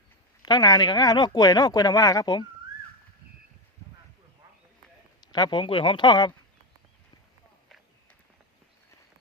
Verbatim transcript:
ทั้งนานี่ก็งามเนาะกล้วยเนาะกล้วยน้ำว้าครับผมครับผมกล้วยหอมทองครับ